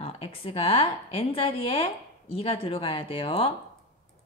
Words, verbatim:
어, x가 n자리에 이가 들어가야 돼요.